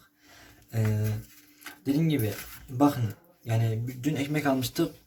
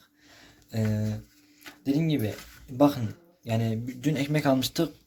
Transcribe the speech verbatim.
Ee, dediğim gibi bakın yani dün ekmek almıştık.